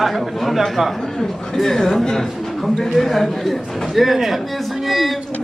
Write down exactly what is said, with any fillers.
옆에 누군데 할까? 예, 건배대회 할게. 예, 참미애 스님.